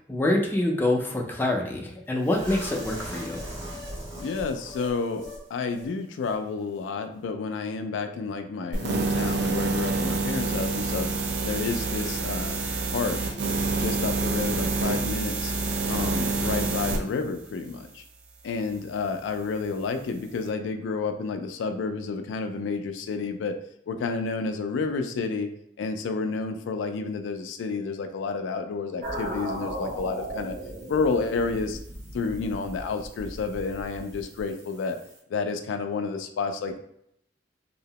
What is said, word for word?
Where do you go for clarity, and what makes it work for you? Yeah, so I do travel a lot, but when I am back in like my hometown or where I grew up with my parents' house and stuff, there is this uh, park just up the road, like five minutes, um, right by the river, pretty much. And uh, I really like it because I did grow up in like the suburbs of a kind of a major city, but we're kind of known as a river city, and so we're known for like even though there's a city, there's like a lot of outdoors activities, and there's like a lot of kind of rural areas through you know on the outskirts of it, and I am just grateful that that is kind of one of the spots like